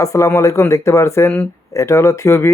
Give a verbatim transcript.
আসসালামু আলাইকুম, দেখতে পাচ্ছেন এটা হলো থিওবি